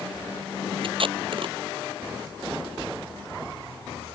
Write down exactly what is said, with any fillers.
(no speech)